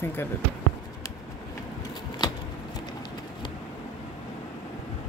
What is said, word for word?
कर देते हैं।